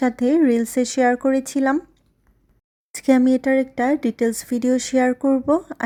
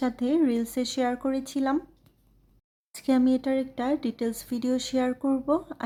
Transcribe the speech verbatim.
সাথে রিলসে শেয়ার করেছিলাম। আজকে আমি এটার একটা ডিটেলস ভিডিও শেয়ার করব।